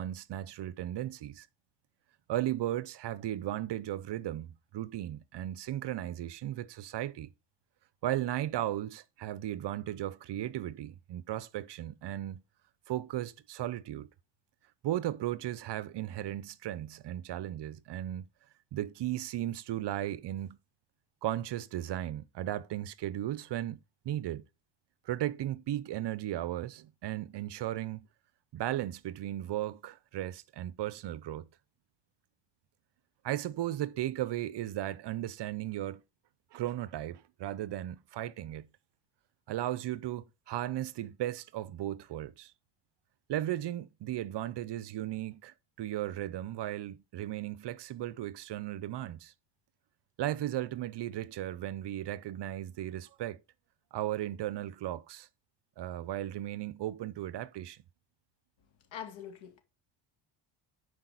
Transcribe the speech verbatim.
one's natural tendencies. Early birds have the advantage of rhythm, routine, and synchronization with society, while night owls have the advantage of creativity, introspection, and focused solitude. Both approaches have inherent strengths and challenges, and the key seems to lie in conscious design, adapting schedules when needed, protecting peak energy hours, and ensuring balance between work, rest, and personal growth. I suppose the takeaway is that understanding your chronotype rather than fighting it allows you to harness the best of both worlds, leveraging the advantages unique to your rhythm while remaining flexible to external demands. Life is ultimately richer when we recognize they respect our internal clocks uh, while remaining open to adaptation. Absolutely.